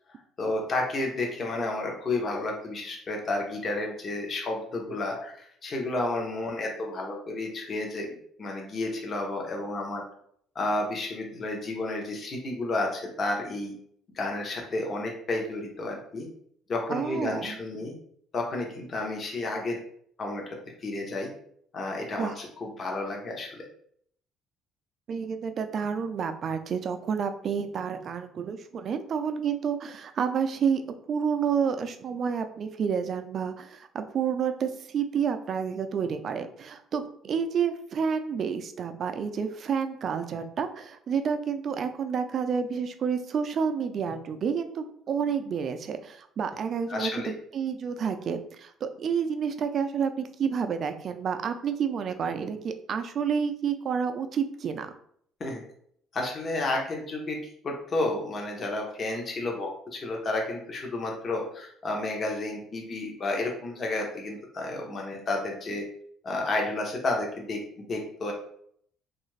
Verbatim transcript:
তো তাকে দেখে মানে আমার খুবই ভালো লাগতো। বিশেষ করে তার গিটারের যে শব্দগুলা, সেগুলো আমার মন এত ভালো করেই ছুঁয়ে যে মানে গিয়েছিল এব এবং আমার আ বিশ্ববিদ্যালয়ের জীবনের যে স্মৃতিগুলো আছে তার এই গানের সাথে অনেকটাই জড়িত আরকি। যখনই ওই গান ও! শুনি, তখনই কিন্তু আমি সেই আগের সময়টাতে ফিরে যাই। আ এটা আমার বাহ! কাছে খুব ভালো লাগে আসলে। এই কিন্তু একটা দারুণ ব্যাপার যে যখন আপনি তার গানগুলো শুনেন তখন কিন্তু আবার সেই পুরোনো সময় আপনি ফিরে যান বা আ পুরোনো একটা স্মৃতি আপনার দিকে তৈরি করে। তো এই যে ফ্যান বেসটা বা এই যে ফ্যান কালচারটা যেটা কিন্তু এখন দেখা যায় বিশেষ করে সোশ্যাল মিডিয়ার যুগে কিন্তু অনেক বেড়েছে বা একেকজনের কিন্তু আসলেই। পেজও থাকে। তো এই জিনিসটাকে আসলে আপনি কিভাবে দেখেন বা আপনি কি মনে করেন এটা কি আসলেই কি করা উচিত কিনা? আসলে আগের যুগে কি করতো মানে যারা ফ্যান ছিল, ভক্ত ছিল তারা কিন্তু শুধুমাত্র আ ম্যাগাজিন, টিভি বা এরকম জায়গাতে কিন্তু তা মানে তাদের যে আ আইডল আছে তাদেরকে দেখ দেখতো।